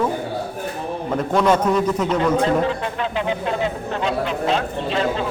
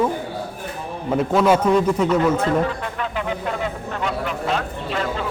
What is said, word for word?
মানে কোন অথরিটি থেকে বলছিলেন?